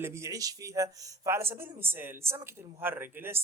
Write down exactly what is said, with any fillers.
اللي بيعيش فيها. فعلى سبيل المثال سمكة المهرج اللي هي